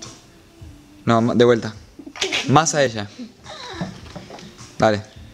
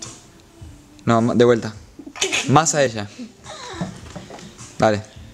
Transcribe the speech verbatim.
No, de vuelta. Más a ella. Dale.